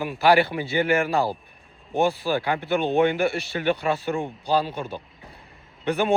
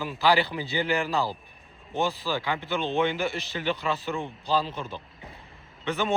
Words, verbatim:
тарихы мен жерлерін алып, осы компьютерлік ойынды үш тілде құрастыру планын құрдық. Біздің